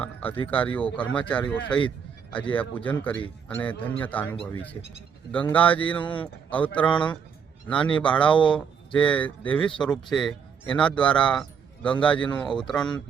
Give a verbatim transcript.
અધિકારીઓ કર્મચારીઓ સહિત આજે આ પૂજન કરી અને ધન્યતા અનુભવી છે. ગંગાજીનું અવતરણ નાની બાળાઓ જે દેવી સ્વરૂપ છે એના દ્વારા ગંગાજીનું અવતરણ